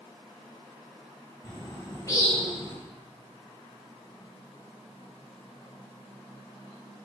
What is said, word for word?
B